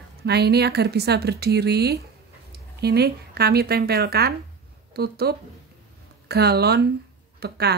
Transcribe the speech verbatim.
Nah, ini agar bisa berdiri, ini kami tempelkan tutup galon bekas.